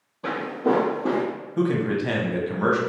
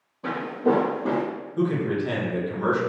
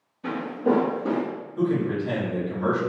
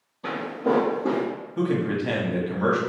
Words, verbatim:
who can pretend that commercial